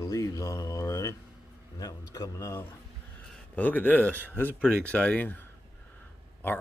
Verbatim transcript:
leaves on it already, and that one's coming out. But look at this. This is pretty exciting.